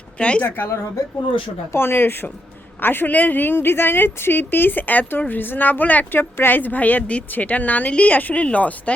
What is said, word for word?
price এটা colour হবে পনেরোশো টাকা পনেরোশো আসলে রিং ডিজাইনের থ্রি পিস এত রিজনেবল একটা প্রাইস ভাইয়া দিচ্ছে এটা না নিলেই আসলে লস